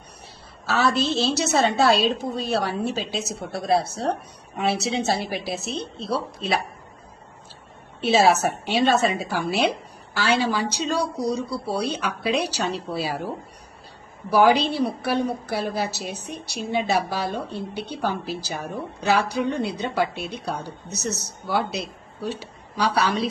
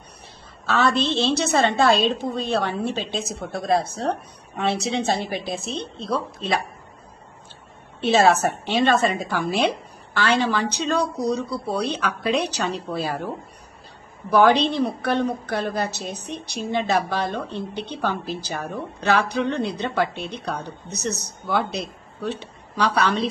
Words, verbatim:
అది ఏం చేశారంటే ఆ ఏడుపువి అవన్నీ పెట్టేసి ఫోటోగ్రాఫ్స్ ఆ ఇన్సిడెంట్స్ అన్ని పెట్టేసి ఇగో ఇలా ఇలా రాశారు. ఏం రాశారంటే థంబ్నెయిల్, ఆయన మంచులో కూరుకుపోయి అక్కడే చనిపోయారు, బాడీని ముక్కలు ముక్కలుగా చేసి చిన్న డబ్బాలో ఇంటికి పంపించారు, రాత్రుళ్ళు నిద్ర పట్టేది కాదు. This is what they put. మా ఫ్యామిలీ